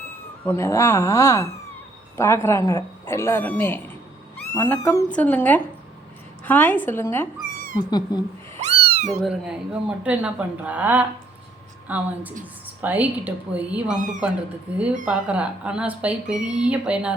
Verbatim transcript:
ஒன்று தான் பார்க்குறாங்க எல்லாருமே. வணக்கம் சொல்லுங்கள், ஹாய் சொல்லுங்கள். இது பாருங்க, இவன் மட்டும் என்ன பண்ணுறா, அவன் ஸ்பை கிட்ட போய் வம்பு பண்ணுறதுக்கு பார்க்குறா. ஆனால் ஸ்பை பெரிய பையனாக